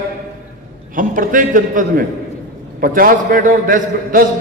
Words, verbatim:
हम प्रत्येक जनपद में पचास बेड और दस दस